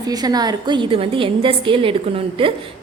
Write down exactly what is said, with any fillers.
கன்ஃபியூஷனாக இருக்கும் இது வந்து எந்த ஸ்கேல் எடுக்கணுன்ட்டு.